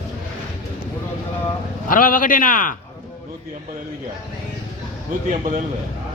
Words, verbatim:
అరవై ఒకటినా నూతి ఎంపది నూతి ఎంపది